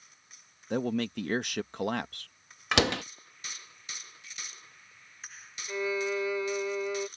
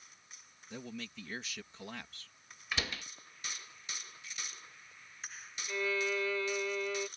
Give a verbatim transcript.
That will make the airship collapse.